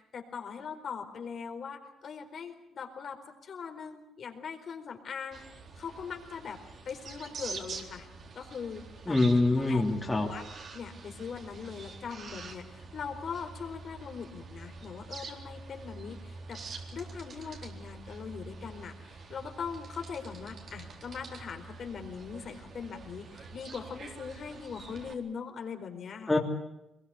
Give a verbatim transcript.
แต่ต่อให้เราตอบไปแล้วว่าเอออยากได้ดอกกุหลาบสักช่อนึงอยากได้เครื่องสำอางเขาก็มักจะแบบไปซื้อวันเกิดเราเลยค่ะก็คือแบบผู้แทนบอกว่าเนี่ยไปซื้อวันนั้นเลยละกันแบบเนี้ยเราก็ช่วงแรกๆเราหงุดหงิดนะแต่ว่าเออทำไมเป็นแบบนี้แต่ด้วยความที่เราแต่งงานกันเราอยู่ด้วยกันน่ะเราก็ต้องเข้าใจก่อนว่าอ่ะก็มาตรฐานเขาเป็นแบบนี้นิสัยเขาเป็นแบบนี้ดีกว่าเขาไม่ซื้อให้ดีกว่าเขาลืมเนาะอะไรแบบเนี้ยค่ะ